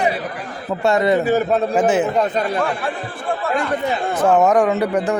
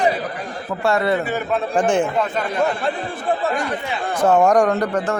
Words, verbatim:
ముప్పై ఆరు వేలు పెద్దయ్య. సో ఆ వారం రెండు పెద్ద